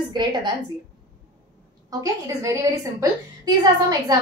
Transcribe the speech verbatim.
is greater than zero. Okay, it is very very simple. These are some examples.